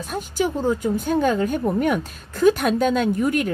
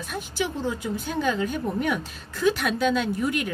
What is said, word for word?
상식적으로 좀 생각을 해보면 그 단단한 유리를